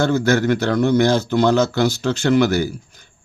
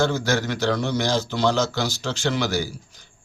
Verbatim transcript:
नमस्कार विद्यार्थी मित्रांनो, मी आज तुम्हाला कन्स्ट्रक्शनमध्ये